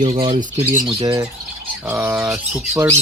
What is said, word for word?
होगा और इसके लिए मुझे सुपर